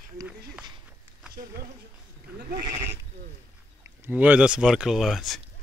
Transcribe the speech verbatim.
وهذا تبارك الله.